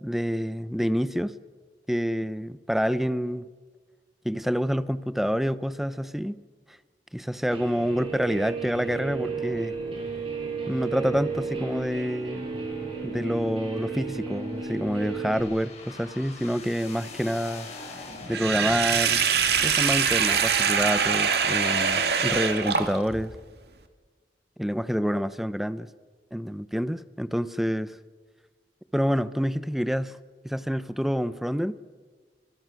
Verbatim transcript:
de, de inicios, que para alguien que quizás le gustan los computadores o cosas así, quizás sea como un golpe de realidad llegar a la carrera porque no trata tanto así como de, de lo, lo físico, así como de hardware, cosas así, sino que más que nada de programar, cosas más internas, bases de datos, eh, redes de computadores y lenguajes de programación grandes, ¿en- ¿me entiendes? Entonces, pero bueno, tú me dijiste que querías quizás en el futuro un frontend.